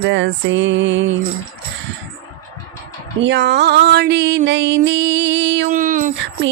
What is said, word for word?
ரசே யாழினை நீயும்